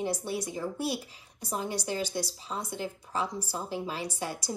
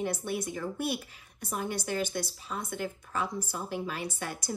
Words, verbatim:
as lazy or weak, as long as there's this positive problem-solving mindset to